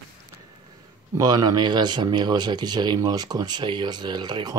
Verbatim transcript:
Bueno, amigas, amigos, aquí seguimos con Sellos del Rey Juan.